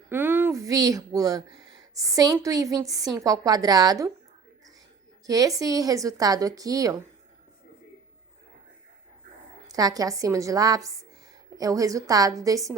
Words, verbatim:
um vírgula cento e vinte e cinco ao quadrado, que esse resultado aqui, ó, tá aqui acima de lápis, é o resultado desse